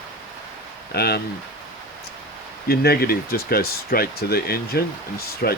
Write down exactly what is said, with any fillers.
Um, your negative just goes straight to the engine and straight